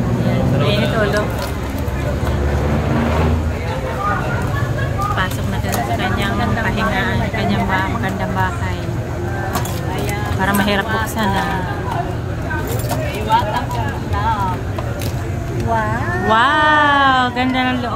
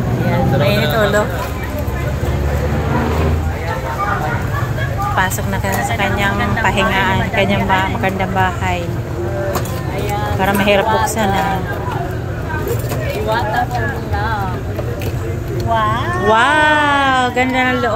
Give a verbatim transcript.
Mainit ulo. Pasok na kasi sa kanyang pahingaan, kanyang magandang bahay. Para mahirap buksan na. Wow! Wow! Ganda ng loob.